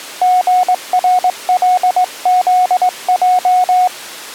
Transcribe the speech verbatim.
(no speech)